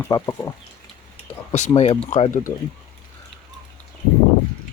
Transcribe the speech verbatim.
papa ko. Tapos may avocado doon.